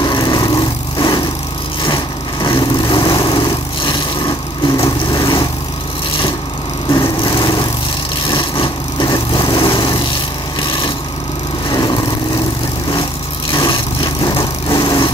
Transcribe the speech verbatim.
(no speech)